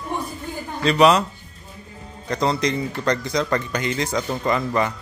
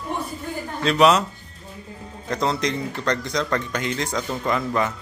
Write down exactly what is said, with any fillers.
Di ba? Katong ting pag pagi pahilis atong kuan ba?